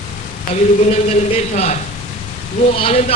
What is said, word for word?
अभी रुकनंदन बैठा है, वो आनंद